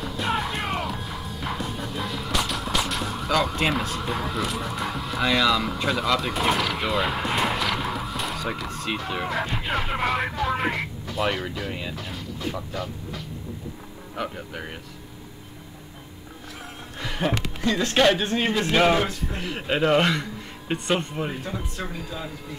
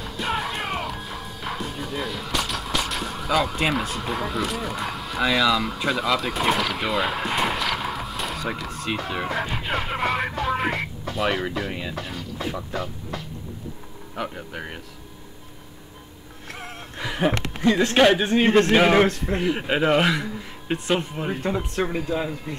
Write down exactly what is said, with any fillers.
Oh, damn, this is bulletproof. I, um, tried to optic cable the door so I could see through while you were doing it, and it fucked up. Oh, yep, there he is. This guy doesn't even, he doesn't know. even know his fate. I know. It's so funny. We've done it so many times.